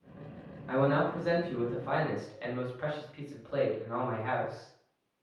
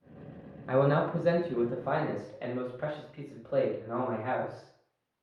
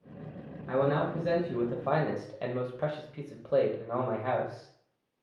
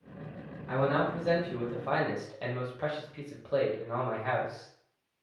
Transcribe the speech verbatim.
I will now present you with the finest and most precious piece of plate in all my house.